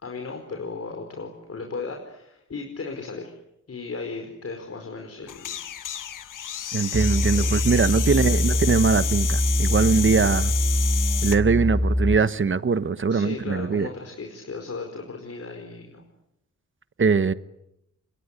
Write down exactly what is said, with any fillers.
a mí no, pero a otro le puede dar, y tienen que salir. Y ahí te dejo más o menos el... Entiendo, entiendo. Pues mira, no tiene, no tiene mala pinta. Igual un día le doy una oportunidad si me acuerdo, Sí, seguramente me claro, como olvide. otras que dices que vas a darte la oportunidad y no.